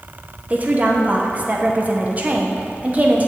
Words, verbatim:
They threw down the box that represented a train and came into